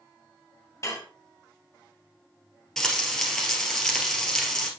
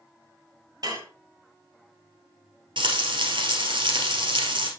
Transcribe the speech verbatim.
(no speech)